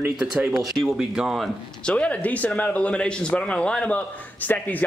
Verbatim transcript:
underneath the table, she will be gone. So we had a decent amount of eliminations, but I'm going to line them up, stack these guys